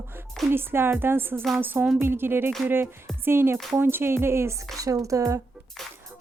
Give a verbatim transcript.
Kulislerden sızan son bilgilere göre Zeynep Gonca ile el sıkışıldı.